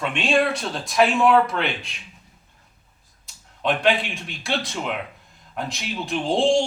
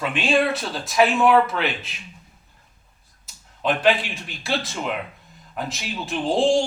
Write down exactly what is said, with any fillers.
from here to the Tamar Bridge. I beg you to be good to her, and she will do all